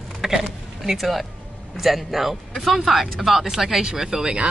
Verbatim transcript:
Okay, I need to like zen now. A fun fact about this location we're filming at.